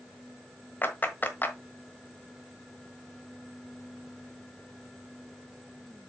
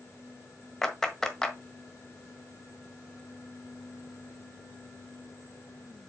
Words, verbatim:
(no speech)